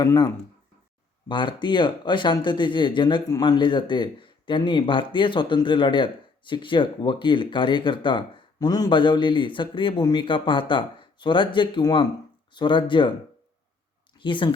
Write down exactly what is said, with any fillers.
प्रणाम. भारतीय अशांततेचे जनक मानले जाते. त्यांनी भारतीय स्वातंत्र्य लढ्यात शिक्षक, वकील, कार्यकर्ता म्हणून बजावलेली सक्रिय भूमिका पाहता स्वराज्य किंवा स्वराज्य ही संकल्पना